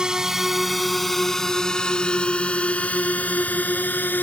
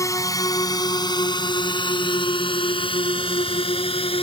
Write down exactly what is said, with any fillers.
(no speech)